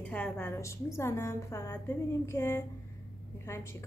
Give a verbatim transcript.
تر براش میزنم. فقط ببینیم که میخوایم چی